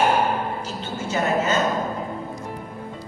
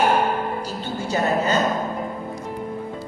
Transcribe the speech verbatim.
Itu bicaranya